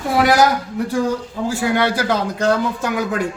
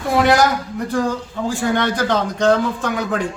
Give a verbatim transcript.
മണികളെ എന്നുവെച്ചു നമുക്ക് ശനിയാഴ്ച ഇട്ടാണ് കെ എം എഫ് തങ്ങൾപ്പടി